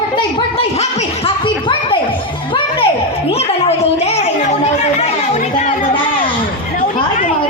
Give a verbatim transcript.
Birthday, birthday, happy, happy birthday! Birthday! Nga, tanaw today! Tanaw today! Tanaw today!